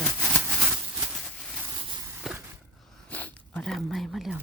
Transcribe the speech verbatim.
เอาดำไม้มาแล้ว